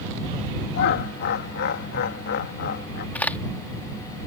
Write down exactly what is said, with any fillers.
(no speech)